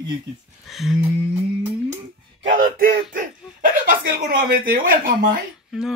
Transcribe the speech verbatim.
Kalo tete. E me paske l kono a mete, ou el pa may? Non.